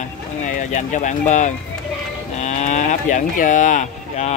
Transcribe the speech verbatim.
Con này là dành cho bạn bơn. À, hấp dẫn chưa? Rồi.